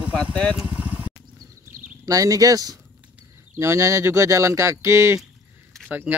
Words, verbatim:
Kabupaten. Nah ini guys, nyonyanya juga jalan kaki.